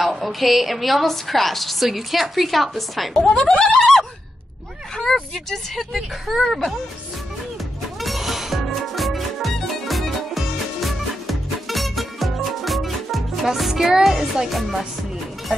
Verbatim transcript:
Okay, and we almost crashed, so you can't freak out this time. Oh, whoa, whoa, whoa, whoa! Curb! You just hit the curb! Mascara is like a must-need.